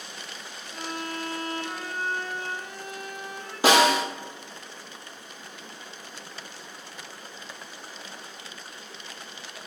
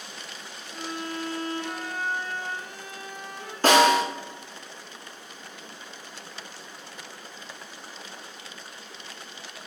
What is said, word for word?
(no speech)